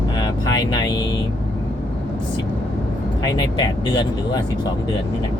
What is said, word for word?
ภายในสิบภายในแปดเดือนหรือว่าสิบสองเดือนนี่แหละ